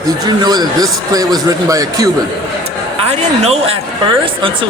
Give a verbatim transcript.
Did you know that this play was written by a Cuban? I didn't know at first until